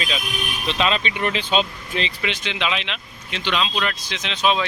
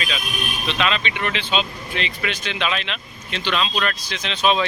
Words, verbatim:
Metre. তো তারাপীঠ রোডে সব এক্সপ্রেস ট্রেন দাঁড়ায় না, কিন্তু রামপুরহাট স্টেশনে সব